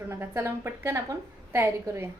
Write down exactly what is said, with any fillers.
नका. चला मग पटकन आपण तयारी करूया.